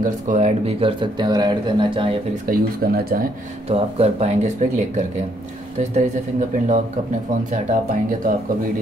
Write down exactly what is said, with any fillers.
Fingers को add भी कर सकते हैं, अगर ऐड करना चाहें या फिर इसका यूज़ करना चाहें तो आप कर पाएंगे इस पर क्लिक करके। तो इस तरह से फिंगरप्रिंट लॉक अपने फ़ोन से हटा पाएंगे। तो आपका वीडियो